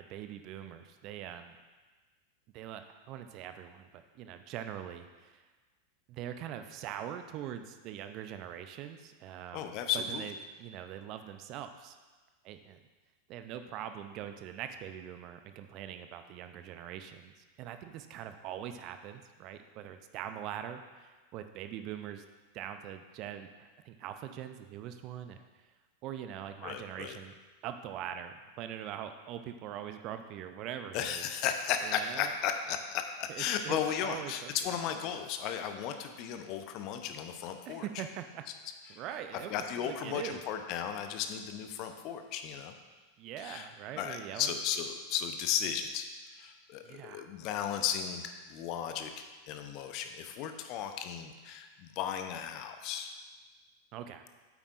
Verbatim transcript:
the baby boomers, they, uh, they let, I wouldn't say everyone, but, you know, generally, they're kind of sour towards the younger generations. Um, oh, absolutely. But then they, you know, they love themselves. And they have no problem going to the next baby boomer and complaining about the younger generations. And I think this kind of always happens, right? Whether it's down the ladder with baby boomers down to Gen, I think Alpha Gen's the newest one, or, you know, like my right, generation right. up the ladder, complaining about how old people are always grumpy or whatever it is. You know? It's, well, we are. It's one of my goals. I, I want to be an old curmudgeon on the front porch. Right. I've got the old curmudgeon part down. I just need the new front porch, you know? Yeah, right. All right. So, so, so decisions. Yeah. Uh, balancing logic and emotion. If we're talking buying a house. Okay.